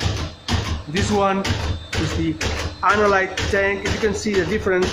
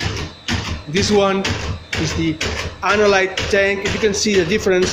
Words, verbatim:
This one is the Analyte tank. You can see the difference